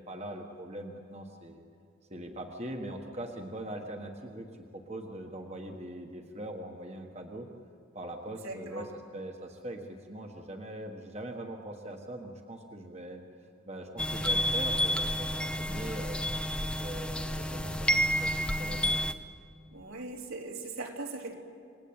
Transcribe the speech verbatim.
Pas là, le problème maintenant, c'est c'est les papiers, mais en tout cas, c'est une bonne alternative vu que tu proposes de- d'envoyer des, des fleurs ou envoyer un cadeau par la poste. Euh, Ouais, ça Exactement. se fait, ça se fait effectivement. J'ai jamais, j'ai jamais vraiment pensé à ça, donc je pense que je vais, bah, je pense que je vais le faire. Et je pense que c'est mieux euh, que, que d'être dans une situation extérieure. Oui, c'est c'est certain, ça fait